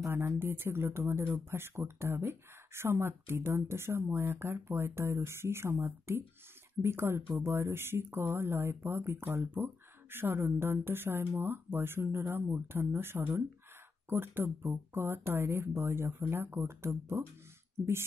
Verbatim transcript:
বানান দিয়েছে, এগুলো তোমাদের অভ্যাস করতে হবে। সমাপ্তি দন্তস ময়াকার পয় তয় রস্যি সমাপ্তি। বিকল্প বয়রস্যি ক লয় প বিকল্প। স্মরণ দন্তশয় ম বয়শূন্য র মূর্ধন্য স্মরণ। কর্তব্য ক তয়রে বয় জফলা কর্তব্য।